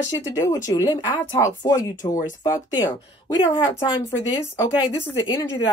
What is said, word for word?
shit to do with you. Let me, I'll talk for you, Taurus. Fuck them. We don't have time for this, okay? This is the energy that I